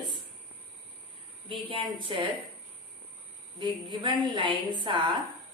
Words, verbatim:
we can check the given lines are